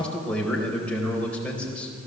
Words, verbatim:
of labor and of general expenses.